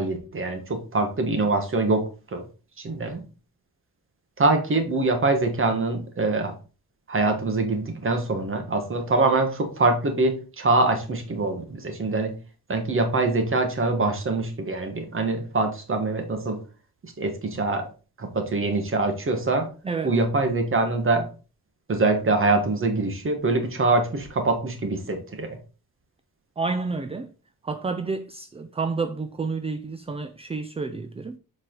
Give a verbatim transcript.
gitti. Yani çok farklı bir inovasyon yoktu içinde. Ta ki bu yapay zekanın e, hayatımıza girdikten sonra aslında tamamen çok farklı bir çağı açmış gibi oldu bize. Şimdi hani sanki yapay zeka çağı başlamış gibi, yani bir, hani Fatih Sultan Mehmet nasıl işte eski çağı kapatıyor, yeni çağı açıyorsa, evet, bu yapay zekanın da özellikle hayatımıza girişi böyle bir çağı açmış, kapatmış gibi hissettiriyor. Aynen öyle. Hatta bir de tam da bu konuyla ilgili sana şeyi söyleyebilirim.